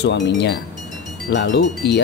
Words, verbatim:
suaminya. Lalu ia